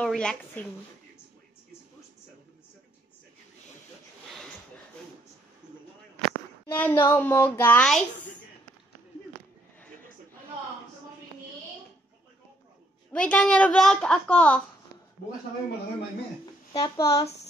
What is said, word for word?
So relaxing. Na no mo guys. Wait lang, nag-vlog ako. Bukas na kayo malangoy, Maime. Tapos